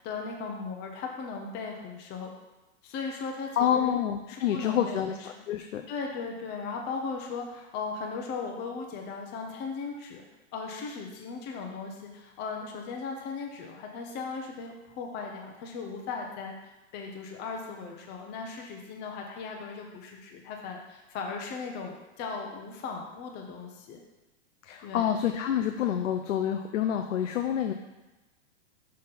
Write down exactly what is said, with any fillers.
的那个膜儿，它不能被回收。所以说它其实哦，是你之是不能后学到的小被回收知识。对对对，然后包括说，呃，很多时候我会误解到像餐巾纸，呃，湿纸巾这种东西。呃，首先像餐巾纸的话，它纤维是被破坏掉，它是无法再被就是二次回收。那湿纸巾的话，它压根儿就不是纸，它反反而是那种叫无纺布的东西，哦，对。所以它们是不能够作为扔到回收那个